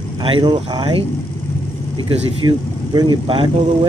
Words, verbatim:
idle high, because if you bring it back all the way,